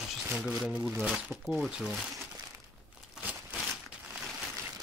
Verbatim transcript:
Честно говоря, не буду распаковывать его.